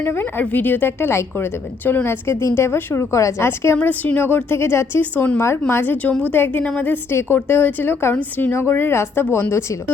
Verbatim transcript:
নেবেন আর ভিডিওতে একটা লাইক করে দেবেন। চলুন আজকের দিনটা এবার শুরু করা যাক। আজকে আমরা শ্রীনগর থেকে যাচ্ছি সোনমার্গ। মাঝে জম্মুতে একদিন আমাদের স্টে করতে হয়েছিল কারণ শ্রীনগরের রাস্তা বন্ধ ছিল।